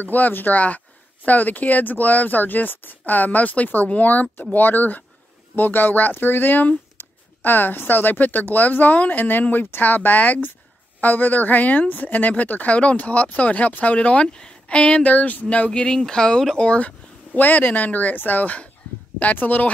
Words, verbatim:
gloves dry. So the kids' gloves are just uh, mostly for warmth. Water will go right through them. Uh, so they put their gloves on, and then we tie bags over their hands, and then put their coat on top so it helps hold it on. And there's no getting cold or wet in under it. So that's a little